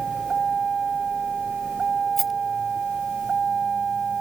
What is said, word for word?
(no speech)